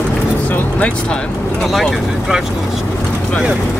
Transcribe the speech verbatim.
So next time, I like it. It drives good. Drives yeah.